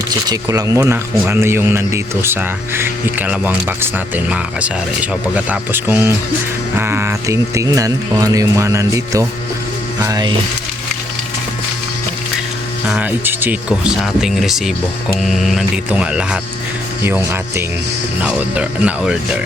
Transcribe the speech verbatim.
check ko lang muna kung ano yung nandito sa ikalawang box natin mga kasari. So pagkatapos kong uh, ting-tingnan kung ano yung mga nandito ay uh, i-check ko sa ating resibo kung nandito nga lahat yung ating na-order na order.